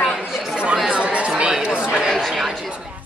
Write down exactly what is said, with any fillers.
To me, this is what